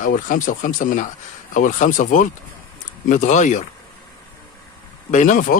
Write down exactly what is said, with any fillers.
او الخمسة وخمسة من او الخمسة فولت متغير، بينما في